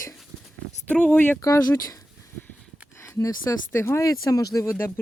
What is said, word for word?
Строго, як кажуть, не все встигається, можливо, де